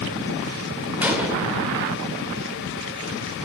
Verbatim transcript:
(no speech)